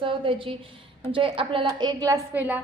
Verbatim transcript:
चव त्याची म्हणजे आपल्याला एक ग्लास प्यायला